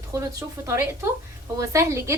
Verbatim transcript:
ادخلوا تشوفوا طريقته، هو سهل جدا.